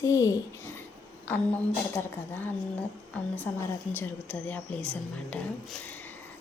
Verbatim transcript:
ఇది అన్నం పెడతారు కదా, అన్న అన్న సమారాధన జరుగుతుంది ఆ ప్లేస్ అనమాట.